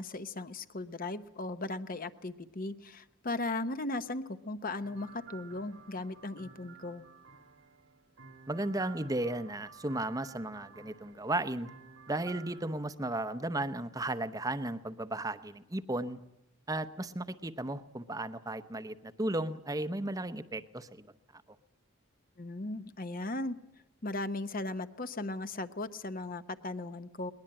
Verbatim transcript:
sa isang school drive o barangay activity para maranasan ko kung paano makatulong gamit ang ipon ko. Maganda ang ideya na sumama sa mga ganitong gawain dahil dito mo mas mararamdaman ang kahalagahan ng pagbabahagi ng ipon at mas makikita mo kung paano kahit maliit na tulong ay may malaking epekto sa ibang tao. Hmm, ayan. Maraming salamat po sa mga sagot sa mga katanungan ko.